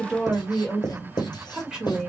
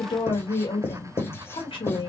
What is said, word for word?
The door reopened, punctually